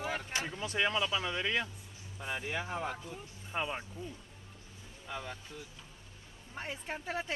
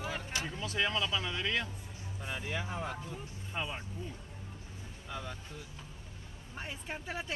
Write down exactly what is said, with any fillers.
¿Y cómo se llama la panadería? Panadería Habacuc. Habacuc. Habacuc. Es que antes la